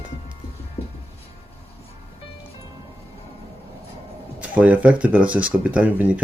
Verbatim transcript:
Twoje efekty w relacjach z kobietami wynikają